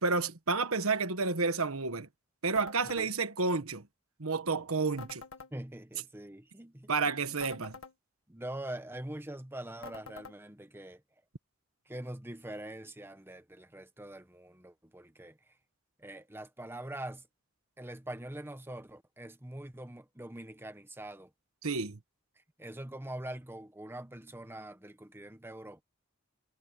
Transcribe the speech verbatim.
pero van a pensar que tú te refieres a un Uber. Pero acá se le dice concho, motoconcho, Sí. para que sepas. No, hay hay muchas palabras realmente que, que nos diferencian de- del resto del mundo, porque eh, las palabras, el español de nosotros es muy dom- dominicanizado. Sí, Eso es como hablar con, con una persona del continente europeo.